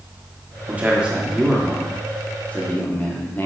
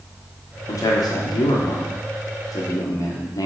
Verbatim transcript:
which I was like, you were wrong to be a man.